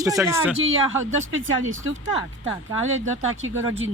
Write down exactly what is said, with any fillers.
Specjalistę? Bardziej ja do specjalistów, tak, tak, ale do takiego rodzinnego.